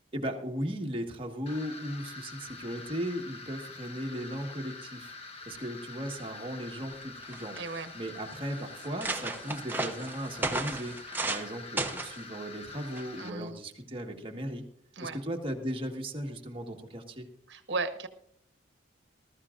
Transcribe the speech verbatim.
Eh bah, oui, les travaux ou soucis de sécurité, ils peuvent freiner l'élan collectif. Parce que, tu vois, ça rend les gens plus prudents. Et ouais. Mais après, parfois, ça pousse des voisins à s'organiser. Par exemple, poursuivre les travaux ou alors Mmh. discuter avec la mairie. Est-ce que Ouais. toi, tu as déjà vu ça justement dans ton quartier? Ouais, ca